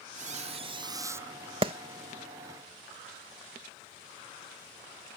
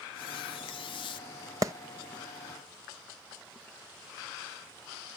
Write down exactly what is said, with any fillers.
(no speech)